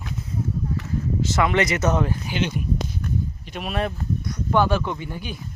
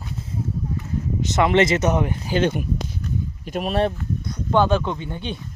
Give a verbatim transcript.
সামলে যেতে হবে। এ দেখুন, এটা মনে হয় বাঁধাকপি নাকি।